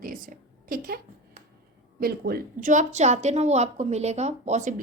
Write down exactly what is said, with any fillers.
से, ठीक है। बिल्कुल जो आप चाहते हो ना वो आपको मिलेगा, पॉसिबिलिटी